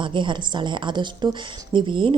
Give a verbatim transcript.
ಬಗೆಹರಿಸ್ತಾಳೆ. ಆದಷ್ಟು ನೀವು ಏನು